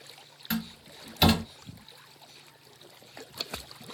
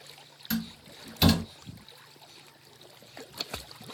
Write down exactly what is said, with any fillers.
(no speech)